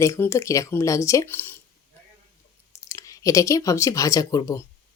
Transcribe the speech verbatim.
দেখুন তো কীরকম লাগছে। এটাকে ভাবছি ভাজা করব।